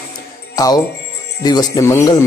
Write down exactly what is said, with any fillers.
आओ दिवस ने मंगल